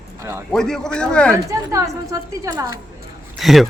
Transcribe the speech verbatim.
ওই দিকে কোথায় যাবেন? বলছেন তো সত্যি চালাও।